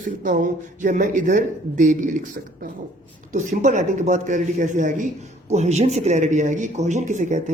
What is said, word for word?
सकता हूँ या मैं इधर दे भी लिख सकता हूँ। तो सिंपल राइटिंग की बात क्लैरिटी कैसे आएगी, कोहेजन से क्लैरिटी आएगी। कोहेजन किसे कहते हैं?